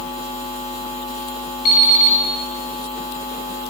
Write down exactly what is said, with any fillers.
(no speech)